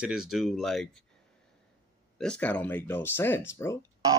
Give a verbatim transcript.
to this dude like, this guy don't make no sense, bro.